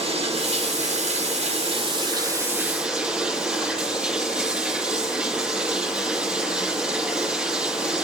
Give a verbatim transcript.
(no speech)